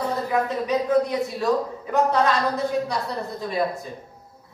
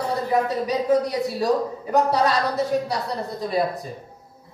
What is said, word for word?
আমাদের গ্রাম থেকে বের করে দিয়েছিল এবং তারা আনন্দের সহিত নাচতে নাচতে চলে যাচ্ছে।